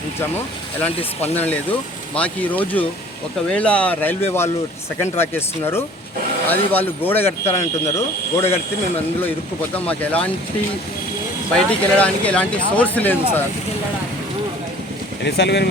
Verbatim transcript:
ఇచ్చాము, ఎలాంటి స్పందన లేదు. మాకు ఈరోజు ఒకవేళ రైల్వే వాళ్ళు సెకండ్ ట్రాక్ వేస్తున్నారు, అది వాళ్ళు గోడ కడతారని అంటున్నారు. గోడ కడితే మేము అందులో ఇరుక్కుపోతాం. మాకు ఎలాంటి బయటికి వెళ్ళడానికి ఎలాంటి సోర్స్ లేదు సార్. ఎన్నిసార్లు